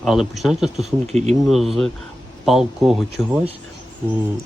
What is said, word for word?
Але починаються стосунки іменно з палкого чогось,